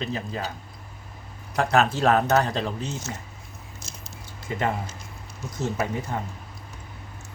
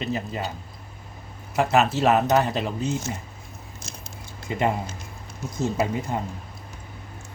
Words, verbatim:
เป็นอย่างๆถ้าทานที่ร้านได้แต่เรารีบไงเสียดายเมื่อคืนไปไม่ทัน